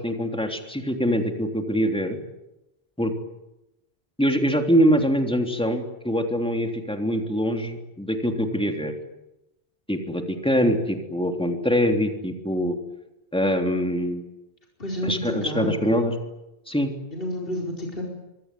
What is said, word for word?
encontrar especificamente aquilo que eu queria ver, porque eu, eu já tinha mais ou menos a noção que o hotel não ia ficar muito longe daquilo que eu queria ver. Tipo o Vaticano, tipo a Fonte Trevi, tipo um, pois é, as, as escadas espanholas. Sim. Eu não me lembro do Vaticano.